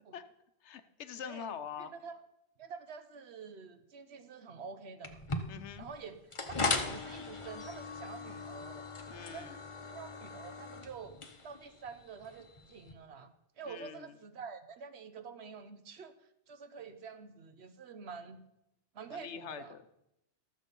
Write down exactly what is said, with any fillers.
一直是很好啊。因为他因为他们家是经济是很 OK 的，嗯哼，然后也他们是一直生，他们是想要女儿，嗯，但是要女儿他们就到第三个他就停了啦。因为我说这个时代，嗯、人家连一个都没有，你就就是可以这样子，也是蛮蛮佩服的。厉害的。